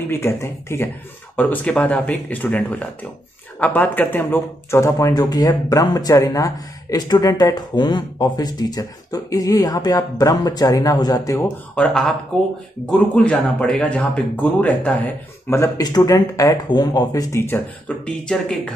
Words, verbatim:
भी कहते हैं, ठीक है। और उसके बाद आप एक स्टूडेंट हो जाते हो। अब बात करते हैं हम लोग चौथा पॉइंट जो कि है ब्रह्मचारिणा student at home office teacher. तो ये यहाँ पे आप ब्रह्मचारिणा हो जाते हो और आपको गुरुकुल जाना पड़ेगा जहां पे गुरु रहता है, मतलब student at home office teacher. तो टीचर के घर